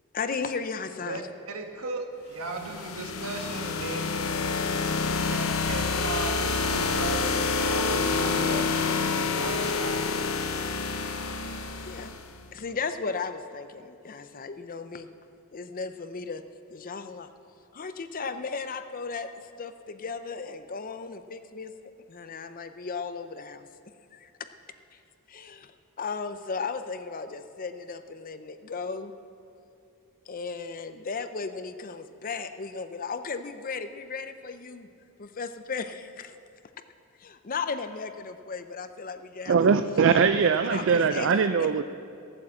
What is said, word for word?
I didn't hear you, Hassan. Let it cook. Y'all do the discussion. Yeah. See, that's what I was thinking, Hassan. You know me. It's nothing for me to, cause y'all like, aren't you tired, man? I throw that stuff together and go on and fix me a something. Honey, I might be all over the house. um, so I was thinking about just setting it up and letting it go. And that way, when he comes back, we gonna be like, okay, we ready. We ready for you, Professor Perry. Not in a negative way, but I feel like we got. Oh, that's, uh, yeah, I like that. I, I didn't know it was.